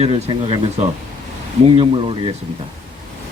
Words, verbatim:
를 생각하면서 묵념을 올리겠습니다.